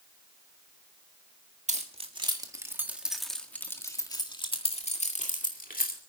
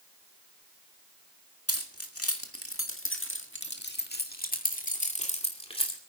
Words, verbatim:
(no speech)